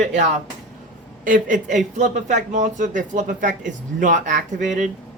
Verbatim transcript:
Uh, if it's a flip effect monster, the flip effect is not activated.